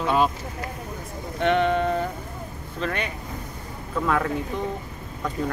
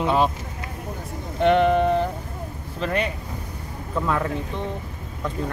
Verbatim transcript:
Oh, uh, sebenarnya kemarin itu pas